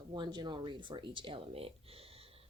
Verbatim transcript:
one general read for each element.